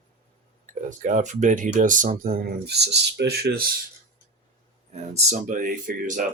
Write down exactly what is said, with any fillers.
Because God forbid he does something suspicious and somebody figures out